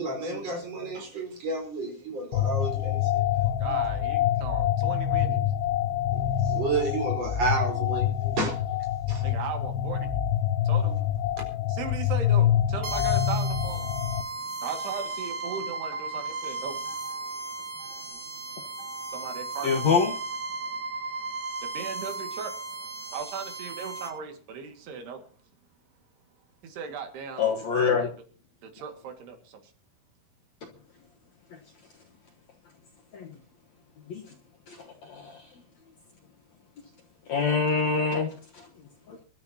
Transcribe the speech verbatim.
Like, man, we got some money in the street, gamble with. He wasn't going to always medicine. God, he can come twenty minutes. What? He want to go hours away. Nigga, I want forty. Told him. See what he say, though. Tell him I got a thousand for him. I tried to see if Pooh didn't want to do something. He said, no. Somebody probably. And who? The B M W truck. I was trying to see if they were trying to race, but he said no. He said, goddamn. Oh, for real? The, the truck fucking up or something. Um.